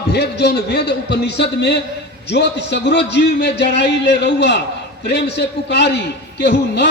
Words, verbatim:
भेद जोन वेद उपनिषद में ज्योत सगरो जीव में जराई ले रहुआ, प्रेम से पुकारी केहू न